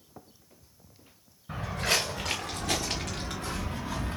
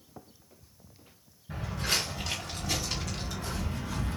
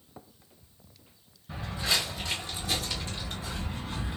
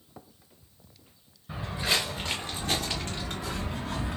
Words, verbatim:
(no speech)